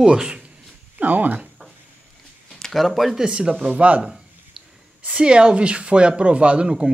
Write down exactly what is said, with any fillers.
curso? Não, é. O cara pode ter sido aprovado. Se Elvis foi aprovado no concurso,